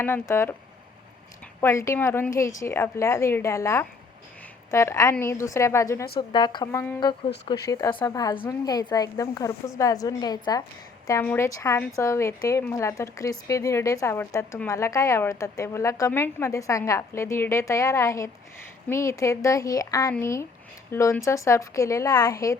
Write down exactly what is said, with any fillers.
त्यानंतर पलटी मारून घ्यायची आपल्या धिरड्याला. तर आणि दुसऱ्या बाजूने सुद्धा खमंग खुसखुशीत असा भाजून घ्यायचा, एकदम खरपूस भाजून घ्यायचा. त्यामुळे छान चव येते. मला तर क्रिस्पी धिरडेच आवडतात. तुम्हाला काय आवडतात ते मला कमेंटमध्ये सांगा. आपले धिरडे तयार आहेत. मी इथे दही आणि लोणचं सर्व केलेलं आहे.